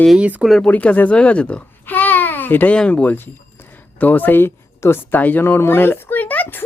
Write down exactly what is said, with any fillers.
এই স্কুলের পরীক্ষা শেষ হয়ে গেছে তো? হ্যাঁ, এটাই আমি বলছি। তো সেই তো তাই জন্য ওর মনে